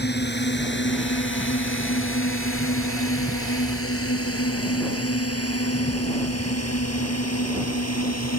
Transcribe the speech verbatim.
(no speech)